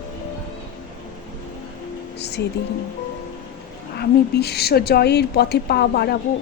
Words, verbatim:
সেদিন আমি বিশ্বজয়ের পথে পা বাড়াবো।